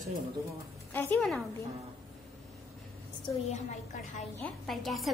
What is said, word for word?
ऐसे ही बना दोगे? ऐसे ही बनाओगे? हाँ। तो ये हमारी कढ़ाई है, पर गैस